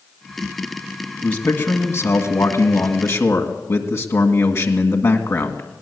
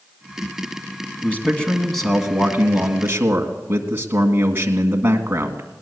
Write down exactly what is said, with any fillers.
He was picturing himself walking along the shore, with the stormy ocean in the background.